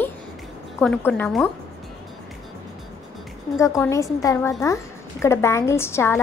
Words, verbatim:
కొనుక్కున్నాము. ఇంకా కొనేసిన తర్వాత ఇక్కడ బ్యాంగిల్స్ చాలా